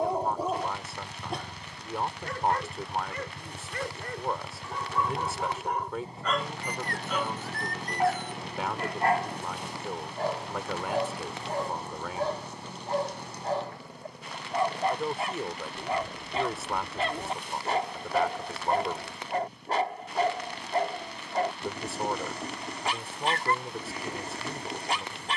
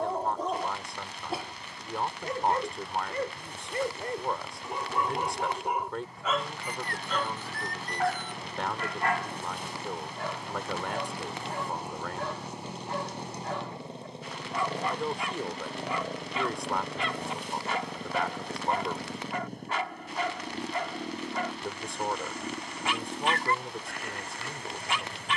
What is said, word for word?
get along in July sunshine, we often pause to admire the view spread before us, and in especially the great plain covered with towns and villages, bounded with a blue line of hills, like a landscape along the range. I go afield, I do. Here he slapped his pistol pocket at the back of his lumberman. The disorder, having a small grain of experience mingled in the